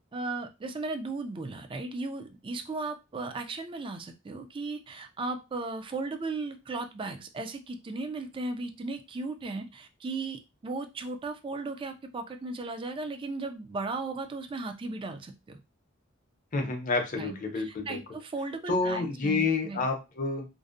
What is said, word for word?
अ, जैसे मैंने दूध बोला, राइट, यू इसको आप एक्शन में ला सकते हो कि आप फोल्डेबल क्लॉथ बैग्स ऐसे कितने मिलते हैं अभी, इतने क्यूट हैं कि वो छोटा फोल्ड होके आपके पॉकेट में चला जाएगा, लेकिन जब बड़ा होगा तो उसमें हाथी भी डाल सकते हो। हुँ, हुँ, राइट, एब्सोल्युटली, बिल्कुल, राइट, तो बिल्कुल। फोल्डेबल तो बैग्स ये हैं। आप